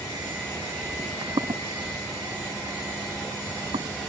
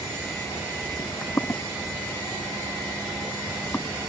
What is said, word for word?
(no speech)